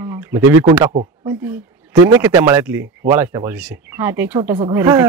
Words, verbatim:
मग ते विकून टाकू. ते नाही का त्या मळ्यातली वळाच्या बाजूची, हा ते छोटस घर आहे